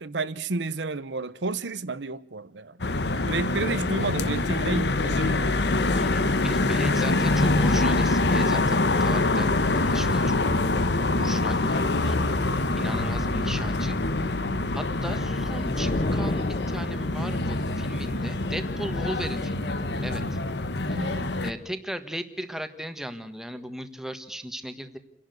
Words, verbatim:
Ben ikisini de izlemedim bu arada. Thor serisi bende yok bu arada ya. Red bir'i de hiç duymadım. Red iki değil. Blade zaten çok orijinal eski. Blade zaten tarihten dışında çok orijinal inanılmaz bir nişancı. Hatta son çıkan bir tane Marvel filminde Deadpool Wolverine filmi. Evet. Ee, tekrar Blade bir karakterini canlandırıyor. Yani bu multiverse işin içine girdi.